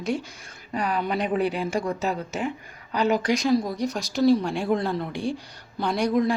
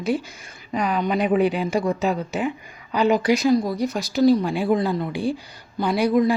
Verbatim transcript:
ಅಲ್ಲಿ ಮನೆಗಳಿದೆ ಅಂತ ಗೊತ್ತಾಗುತ್ತೆ. ಆ ಲೊಕೇಶನ್ಗೆ ಹೋಗಿ ಫಸ್ಟು ನೀವು ಮನೆಗಳ್ನ ನೋಡಿ, ಮನೆಗಳ್ನ